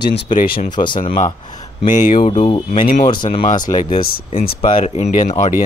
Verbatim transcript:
inspiration for cinema. May you do many more cinemas like this, inspire Indian audience.